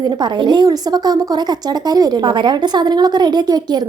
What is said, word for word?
ഇതിന് പറയുന്നത്. ഈ ഉത്സവമൊക്കെ ആകുമ്പോൾ കുറെ കച്ചവടക്കാർ വരും, അവരവരുടെ സാധനങ്ങളൊക്കെ റെഡിയാക്കി വെക്കായിരുന്നു.